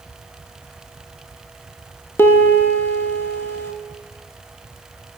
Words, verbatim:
(no speech)